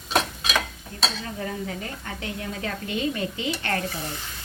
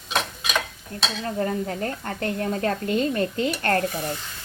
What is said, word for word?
हे पूर्ण गरम झाले. आता ह्याच्यामध्ये आपली ही मेथी ॲड करायची.